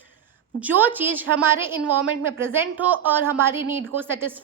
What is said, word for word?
जो चीज़ हमारे इन्वायरमेंट में प्रेजेंट हो और हमारी नीड को सेटिस्फाई